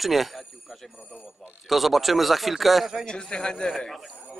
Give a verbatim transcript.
czy nie? To zobaczymy za chwilkę.